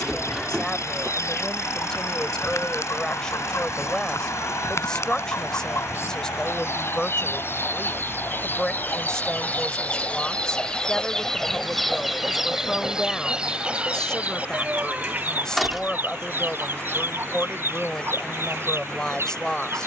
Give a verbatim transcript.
Fairfax Avenue, and the wind continued its earlier direction toward the west, the destruction of San Francisco would be virtually complete. The brick and stone business blocks, together with the public buildings, were thrown down. The sugar factory and a score of other buildings were reported ruined and a number of lives lost.